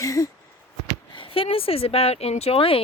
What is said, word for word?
Fitness is about enjoying